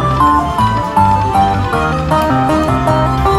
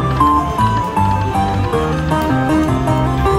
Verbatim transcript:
(no speech)